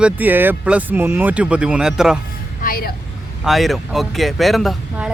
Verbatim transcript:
ഇരുപത്തി ഏഴ് പ്ലസ് മുന്നൂറ്റി മുപ്പത്തി മൂന്ന് എത്ര? ആയിരം. ഓക്കെ, പേരെന്താ?